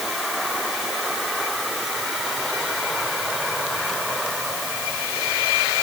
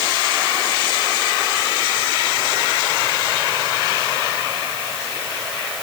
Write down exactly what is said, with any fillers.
(no speech)